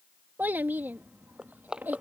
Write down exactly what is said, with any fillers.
Hola, miren.